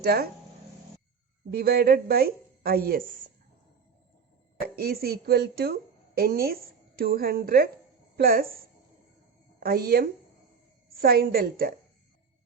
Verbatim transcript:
theta divided by Is is equal to n is two hundred plus Im sin delta.